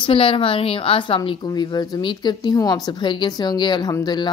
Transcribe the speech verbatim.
बिस्मिल्लाहिर्रहमानिर्रहीम। अस्सलाम वालेकुम वीवर्स, उम्मीद करती हूँ आप सब खैरियत से होंगे। अल्हम्दुलिल्लाह